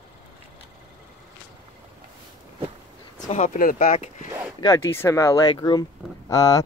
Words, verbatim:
So I'll hop into the back. We got a decent amount of leg room. Uh,